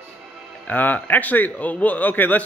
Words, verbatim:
Uh, actually, well, okay, let's